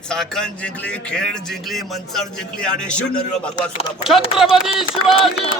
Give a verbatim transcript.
चाकण जिंकली, खेड जिंकली, मंचर जिंकली आणि शिवनेरीवर भगवा सुद्धा. छत्रपती शिवाजी